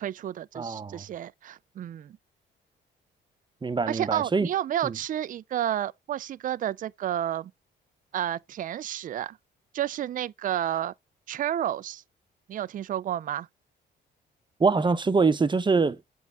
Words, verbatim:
推出的这、哦、这些，嗯，明白明白。而且哦，所以你有没有吃一个墨西哥的这个、嗯、呃甜食，就是那个 churros， 你有听说过吗？我好像吃过一次，就是